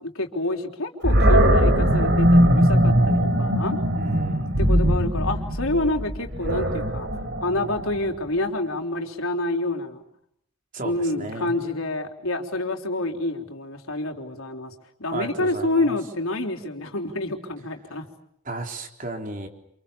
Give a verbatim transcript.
結構多いし、結構近代化されていたり、うるさかったりとかうーん。ってことがあるから、あ、それはなんか結構なんていうか、穴場というか、皆さんがあんまり知らないような、うそうですん、ね。感じで、いや、それはすごいいいなと思いました。ありがとうございます。で、アありがとうごメリカでざいそういうのってます。ないんですよね、あんまりよく考えたら。確かに。